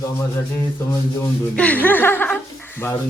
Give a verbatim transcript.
कामासाठी समज घेऊन ठेवली बारून